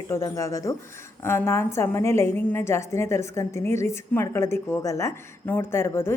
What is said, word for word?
ಇಟ್ಟೋದಂಗೆ ಆಗೋದು. ನಾನು ಸಾಮಾನ್ಯ ಲೈನಿಂಗ್ನ ಜಾಸ್ತಿನೇ ತರಿಸ್ಕೊತೀನಿ, ರಿಸ್ಕ್ ಮಾಡ್ಕೊಳ್ಳೋದಕ್ಕೆ ಹೋಗಲ್ಲ. ನೋಡ್ತಾ ಇರ್ಬೋದು